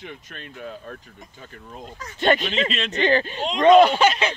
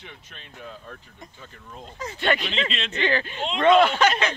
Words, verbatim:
Should have trained uh, Archer to tuck and roll. Tuck when he ends it, oh, roll.